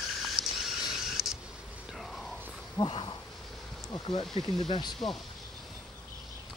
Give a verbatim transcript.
Wow, talk about picking the best spot.